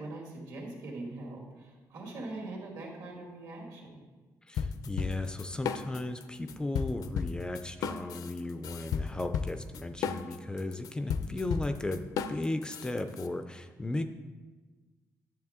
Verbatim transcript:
When I suggest getting help, how should I handle that kind of reaction? Yeah, so sometimes people react strongly when help gets mentioned because it can feel like a big step or make